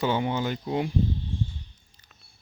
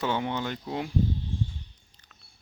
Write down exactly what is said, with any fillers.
আসসালামু আলাইকুম।